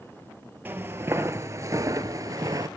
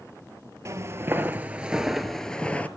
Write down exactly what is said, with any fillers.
(no speech)